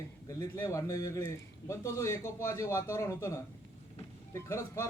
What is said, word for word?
गल्लीतले भांडणं वेगळे, पण तो जो एकोपाचे वातावरण होतं ना ते खरंच फार